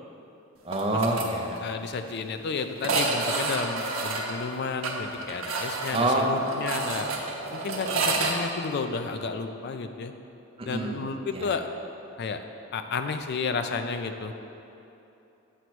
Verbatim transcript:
Oh. Uh, disajiinnya tuh ya itu tadi bentuknya dalam bentuk minuman, jadi kayak ada esnya, ada sirupnya, oh. ada mungkin kata-katanya aku juga udah agak lupa gitu ya. Dan hmm, menurutku itu yeah. kayak aneh sih rasanya gitu.